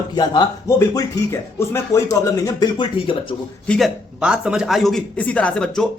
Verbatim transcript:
किया था वो बिल्कुल ठीक है, उसमें कोई प्रॉब्लम नहीं है, बिल्कुल ठीक है बच्चों को। ठीक है, बात समझ आई होगी। इसी तरह से बच्चों